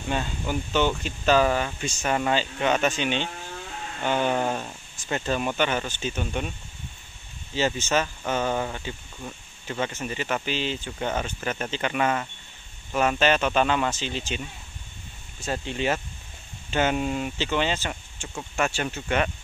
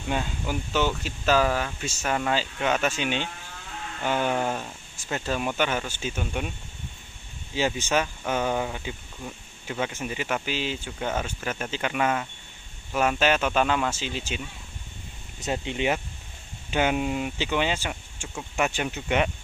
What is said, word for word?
Nah, untuk kita bisa naik ke atas ini, eh, sepeda motor harus dituntun. Ya bisa eh, dipakai sendiri, tapi juga harus berhati-hati karena lantai atau tanah masih licin, bisa dilihat, dan tikungannya cukup tajam juga.